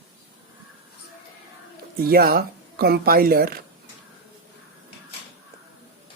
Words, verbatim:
या कंपाइलर